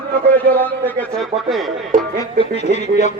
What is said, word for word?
করে জ্বলন দেখেছে বটে, কিন্তু বিধির বিড়ম্ব